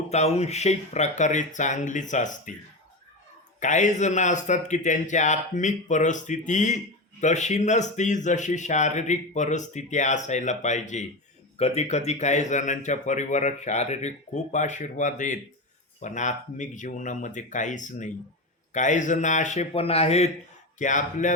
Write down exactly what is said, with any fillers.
बहुतांशी प्रकारे चांगलीच असते. काही जण असतात की त्यांची आत्मिक परिस्थिती तशी नसती जशी शारीरिक परिस्थिती असायला पाहिजे. कधी कधी काही जणांच्या परिवारात शारीरिक खूप आशीर्वाद आहेत पण आत्मिक जीवनामध्ये काहीच नाही. काही जण असे पण आहेत की आपल्या